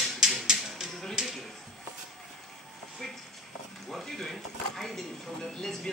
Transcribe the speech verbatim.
This is ridiculous. Wait, what are you doing? Hiding from that lesbian.